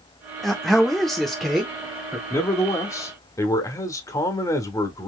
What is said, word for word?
Uh, how is this, Kate? Nevertheless, they were as common as were